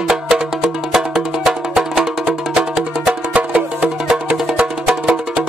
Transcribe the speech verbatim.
(no speech)